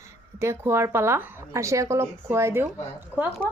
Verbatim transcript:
এতিয়া খোৱাৰ পালা, আশিয়াক অলপ খুৱাই দিওঁ। খোৱা খোৱা